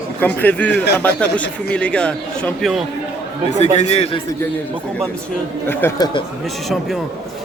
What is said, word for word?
Comme prévu, imbattable Shifumi les gars, champion. Bon combat, gagné, j'ai essayé de gagner. Bon combat monsieur. Mais je suis champion.